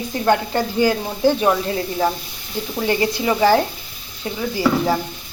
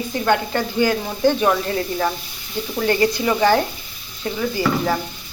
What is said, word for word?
মিক্সির বাটিটা ধুয়ে এর মধ্যে জল ঢেলে দিলাম, যেটুকু লেগেছিল গায়ে সেগুলো দিয়ে দিলাম।